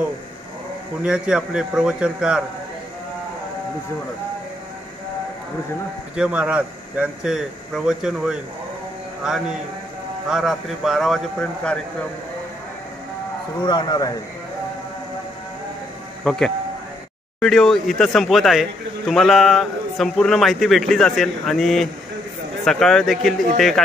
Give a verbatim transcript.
पुण्याचे आपले प्रवचनकार विजय महाराज यांचे प्रवचन होईल आणि हा रात्री बारा वाजेपर्यंत कार्यक्रम सुरू राहणार आहे. ओके, व्हिडिओ इथं संपवत आहे. तुम्हाला संपूर्ण माहिती भेटलीच असेल आणि सकाळ देखील इथे